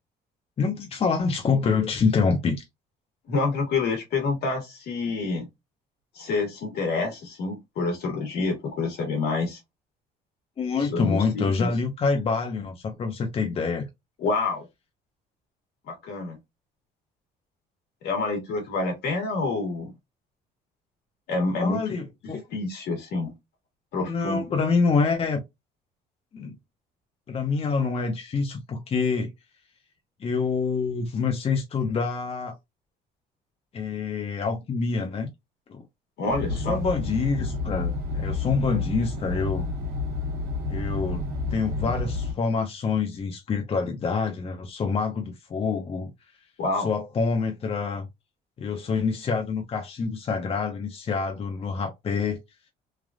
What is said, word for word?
Não pude falar, desculpa, eu te interrompi. Não, tranquilo, eu ia te perguntar se você se interessa, assim, por astrologia, procura saber mais Muito, sobre os muito. Eu já li signos. o Caibalion, só para você ter ideia. Uau, bacana. É uma leitura que vale a pena ou é, é muito Olha, pô, difícil, assim, não, profundo? para mim não é, para mim ela não é difícil porque eu comecei a estudar é, alquimia, né? Eu, Olha eu sou um só, bandista, eu sou um bandista, eu, eu tenho várias formações em espiritualidade, né? Eu sou mago do fogo, sou uau, apômetra, eu sou iniciado no cachimbo sagrado, iniciado no rapé.